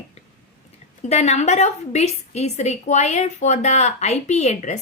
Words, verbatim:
The number of bits is required for the I P address.